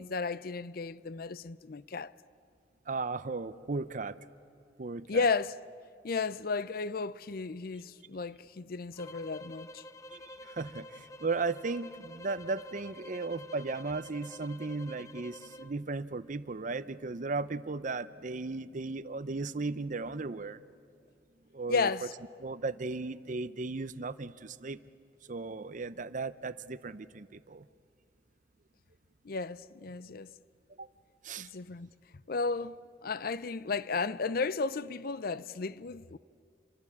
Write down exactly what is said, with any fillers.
that I didn't give the medicine to my cat. Ah, oh, poor cat. Poor cat. Yes, yes. Like I hope he he's like he didn't suffer that much. But I think that that thing eh, of pajamas is something like is different for people, right? Because there are people that they they uh, they sleep in their underwear, or for Yes, example that they they they use nothing to sleep. So yeah, that that that's different between people. yes, yes, yes. It's different. Well, I, I think like and and there's also people that sleep with